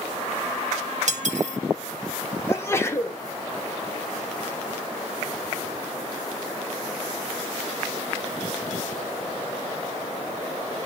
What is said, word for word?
(no speech)